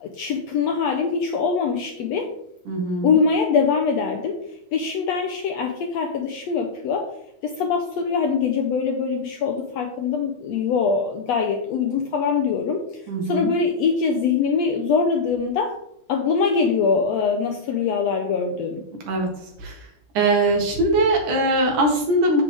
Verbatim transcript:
çırpınma hâlim hiç olmamış gibi Hı hı. uyumaya devam ederdim ve şimdi aynı şeyi erkek arkadaşım yapıyor ve sabah soruyor, hani, "Gece böyle böyle bir şey oldu, farkında mı?" "Yo, gayet uyudum." falan diyorum. Hı Sonra hı. böyle iyice zihnimi zorladığımda aklıma geliyor, eee, nasıl rüyalar gördüğüm. Evet. Eee, şimdi, eee, aslında bu